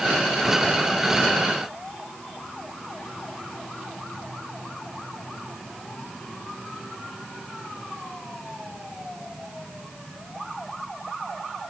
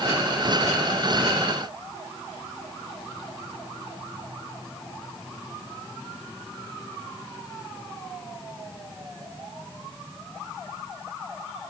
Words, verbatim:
(no speech)